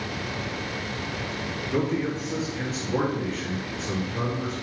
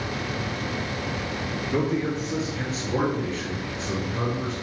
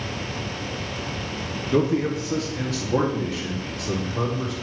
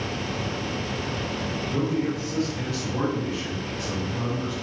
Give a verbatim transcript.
Note the emphasis and subordination, some converse